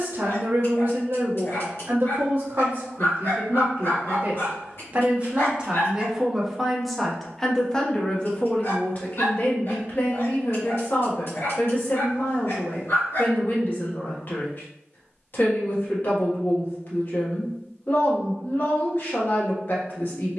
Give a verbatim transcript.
This time the river was in low water, and the falls consequently did not look like it. But in flood time they form a fine sight, and the thunder of the falling water can then be plainly heard at Sargo, over seven miles away, when the wind is in the right direction. Turning with redoubled warmth to the German, Long, long shall I look back to this evening.